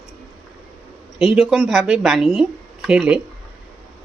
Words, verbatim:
এই রকমভাবে বানিয়ে খেলে